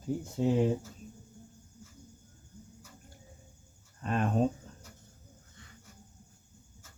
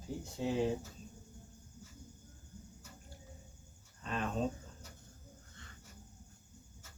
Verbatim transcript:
พิเศษห้าหก